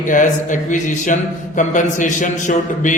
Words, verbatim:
as acquisition compensation should be